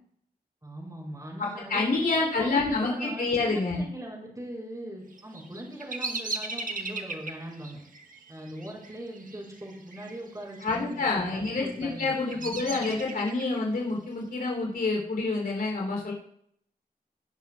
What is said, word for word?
ஆமாமா. நீங்க அப்ப சொன்ன மாரி தனியா இப்பல்லாம் குழந்தைங்க நமக்கே சின்ன தெரியாதுங்க. பிள்ளைங்கள வந்துட்டு ஆமா குழந்தைகளெல்லாம் வந்து அதனால தான் வந்து உள்ள விட வேணான்னுவாங்க. அ அந்த ஓரத்திலேயே நிக்க வச்சுக்கோ, முன்னாடியே உட்கார வச்சுக்கோ, அதுதான். தண்ணி எங்கேயாவது சின்ன பிள்ளையா கூட்டிட்டு குடுப்பாங்க. போகும்போது, அங்க இருக்க தண்ணிய வந்து முக்கி முக்கி தான் ஊத்தி கூட்டிட்டு வந்தேன்லாம் எங்க அம்மா சொல்